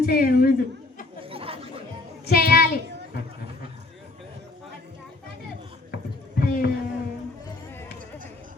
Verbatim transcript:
చేయకూడదు, చేయాలి.